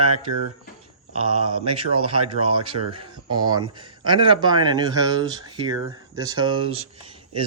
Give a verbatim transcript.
tractor, uh, make sure all the hydraulics are on. I ended up buying a new hose here. This hose